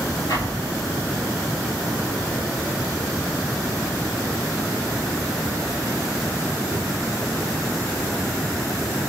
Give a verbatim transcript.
(no speech)